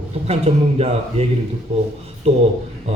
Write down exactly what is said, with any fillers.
북한 전문가 얘기를 듣고 또 어,